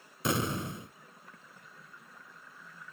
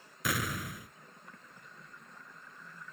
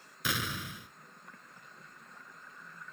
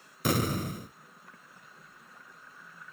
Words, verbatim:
(no speech)